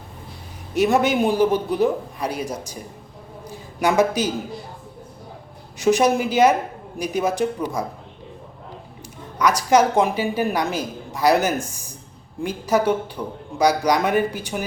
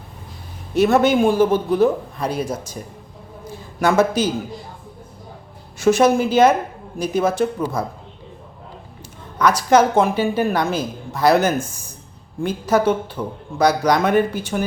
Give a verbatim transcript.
এভাবেই মূল্যবোধগুলো হারিয়ে যাচ্ছে। নাম্বার তিন, সোশ্যাল মিডিয়ার নেতিবাচক প্রভাব। আজকাল কন্টেন্টের নামে ভায়োলেন্স, মিথ্যা তথ্য বা গ্ল্যামারের পিছনে